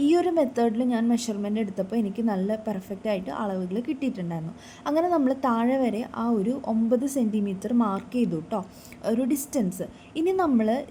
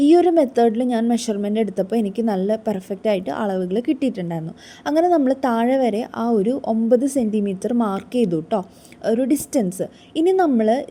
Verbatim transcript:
ഈ ഒരു മെത്തേഡിൽ ഞാൻ മെഷർമെൻ്റ് എടുത്തപ്പോൾ എനിക്ക് നല്ല പെർഫെക്റ്റായിട്ട് അളവുകൾ കിട്ടിയിട്ടുണ്ടായിരുന്നു. അങ്ങനെ നമ്മൾ താഴെ വരെ ആ ഒരു ഒമ്പത് സെൻറ്റിമീറ്റർ മാർക്ക് ചെയ്തു കേട്ടോ, ഒരു ഡിസ്റ്റൻസ്. ഇനി നമ്മൾ